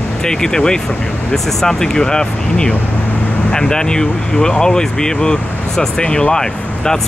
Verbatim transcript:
take it away from you. This is something you have in you, and then you you will always be able to sustain your life. That's